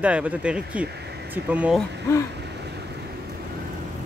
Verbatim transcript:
Да, вот этой реки, типа, мол,